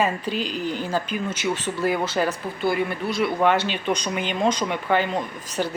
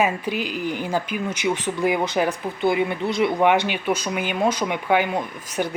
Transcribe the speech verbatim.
В центрі і на півночі особливо, ще раз повторюю, ми дуже уважні, то, що ми їмо, що ми пхаємо всередині.